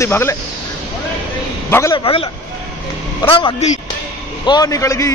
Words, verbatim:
भगले भगले भगले अरे भाग गई, ओ निकल गई।